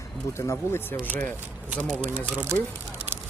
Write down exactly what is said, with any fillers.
бути на вулиці. Я вже замовлення зробив.